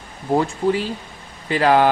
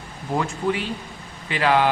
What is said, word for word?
भोजपुरी, फिर